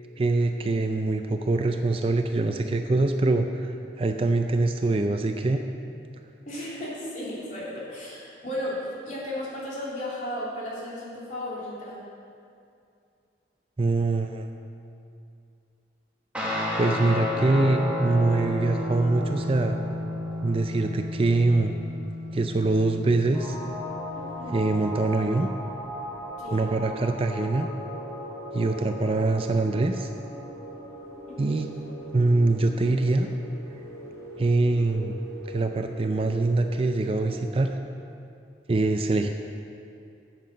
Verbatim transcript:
que, que muy poco responsable, que yo no sé qué cosas, pero ahí también tienes tu dedo, así que Sí, exacto. Bueno, ¿y a qué más partes has viajado? ¿Cuál ha sido así tu favorita? mm, pues mira que no he viajado mucho, o sea, decirte que, que solo dos veces he montado en avión, una Sí. para Cartagena y otra para San Andrés. Ujú. Y mm, yo te diría que, que la parte más linda que he llegado a visitar es el Eje.